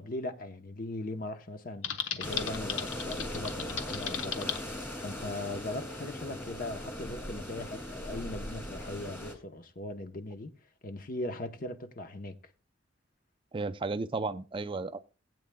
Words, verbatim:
ليه لا يعني ليه ليه ما اروحش مثلا انت جربت حاجه شبه كده او حتى زرت متاحف او اي مدينه سياحيه الاقصر اسوان الدنيا دي لان في رحلات كتيره بتطلع هناك. هي الحاجة دي طبعا أيوة